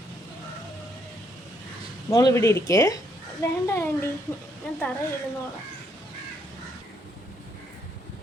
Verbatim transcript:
മോൾ ഇവിടെ ഇരിക്കേ. വേണ്ട ആൻറ്റി, ഞാൻ തറയിരുന്നോളാം.